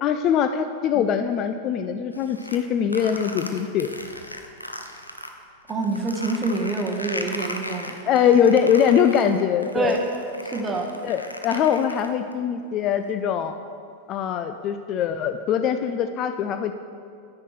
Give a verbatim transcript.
啊，是吗？它这个我感觉还蛮出名的，就是它是《秦时明月》的那个主题曲。哦，你说《秦时明月》，我就有一点那种，呃，有点有点这种感觉。对，是的。对，然后我会还会听一些这种，呃，就是除了电视剧的插曲，还会